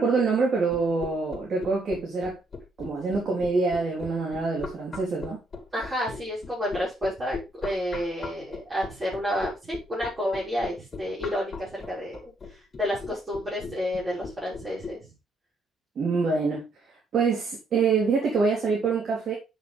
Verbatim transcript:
recuerdo el nombre, pero recuerdo que pues era como haciendo comedia de alguna manera de los franceses, ¿no? Ajá, sí, es como en respuesta eh, a hacer una, sí, una comedia este, irónica acerca de, de las costumbres eh, de los franceses. Bueno, pues eh, fíjate que voy a salir por un café